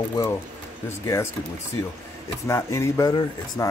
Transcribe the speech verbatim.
well this gasket would seal. It's not any better. It's not